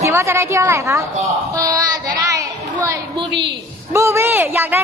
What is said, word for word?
คิดว่าจะได้ที่เท่าไหร่คะเออจะได้ถ้วยบูบี้บูบี้อยากได้